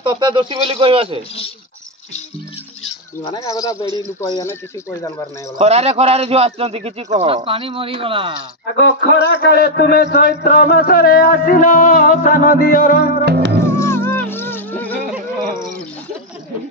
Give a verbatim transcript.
तोते दोषी बोली कहवा से माने कागदा बेडी लुक याने किसी कोई जानवर नहीं होला खरारे खरारे जो आछंती किछि कह पानी मरी गला आगो खरा काले तुमे चैत्र मासरे आसिला सान दियर